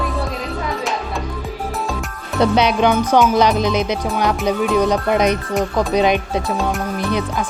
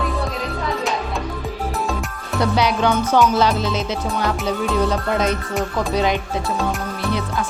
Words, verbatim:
तर background song लागलेलं आहे त्याच्यामुळे आपल्या व्हिडिओला पडायचं कॉपीराईट, त्याच्यामुळे मग मी हेच असं